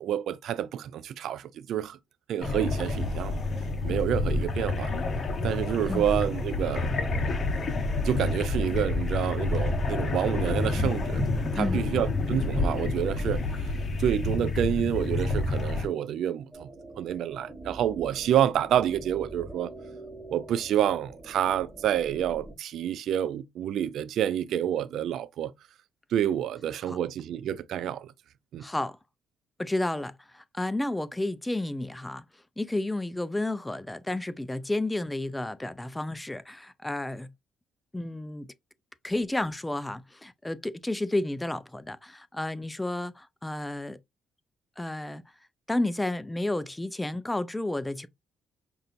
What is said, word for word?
我我太太不可能去查我手机，就是和那个和以前是一样的，没有任何一个变化。但是就是说那个就感觉是一个你知道那种那种王母娘娘的圣旨，她必须要遵从的话，我觉得是最终的根因，我觉得是可能是我的岳母从从那边来。然后我希望达到的一个结果就是说，我不希望她再要提一些无无理的建议给我的老婆，对我的生活好。进行一个干扰了，就是，嗯。好，我知道了。啊，那我可以建议你哈，你可以用一个温和的，但是比较坚定的一个表达方式，呃，嗯，可以这样说哈，呃，对，这是对你的老婆的，呃，你说，呃，呃，当你在没有提前告知我的情